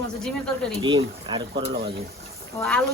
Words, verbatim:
ডিমের তরকারি ডিম আর করলা ভাজি ও আলু